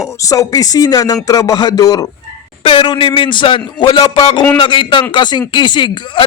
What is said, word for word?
sa opisina ng trabahador. Pero ni minsan wala pa akong nakitang kasing kisig at